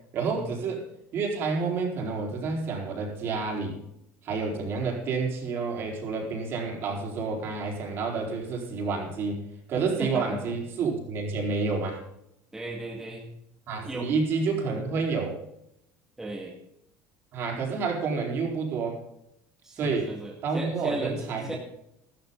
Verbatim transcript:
然后只是越猜后面，可能我就在想我的家里还有怎样的电器哦。诶，除了冰箱，老实说，我刚才还想到的就是洗碗机，可是洗碗机是五年前没有嘛？对对对，啊，洗衣机就可能会有，对，啊，可是它的功能又不多，所以到后我们猜，